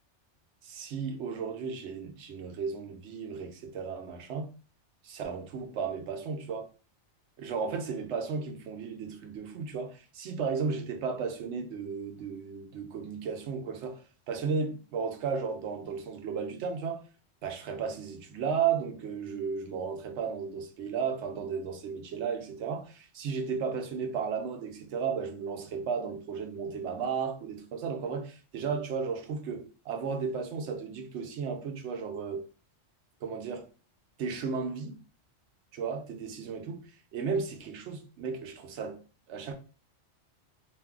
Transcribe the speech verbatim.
Si aujourd'hui j'ai j'ai une raison de vivre, et cetera, machin, c'est avant tout par mes passions, tu vois. Genre, en fait, c'est mes passions qui me font vivre des trucs de fou, tu vois. Si, par exemple, j'étais pas passionné de, de, de communication ou quoi que ce soit, passionné, bon, en tout cas, genre, dans, dans le sens global du terme, tu vois, bah, je ferais pas ces études-là, donc euh, je, je m'orienterais pas dans, dans ces pays-là, enfin, dans, des- dans ces métiers-là, et cetera. Si j'étais pas passionné par la mode, et cetera, bah, je me lancerais pas dans le projet de monter ma marque ou des trucs comme ça. Donc, en vrai, déjà, tu vois, genre, je trouve que avoir des passions, ça te dicte aussi un peu, tu vois, genre, euh, comment dire, tes chemins de vie, tu vois, tes décisions et tout. Et même, c'est quelque chose, mec, je trouve ça à chaque